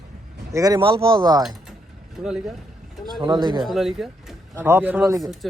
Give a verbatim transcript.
এখানে মাল পাওয়া যায় সোনালিকা সোনালিকা সোনালিকা সব সোনালিকা হচ্ছে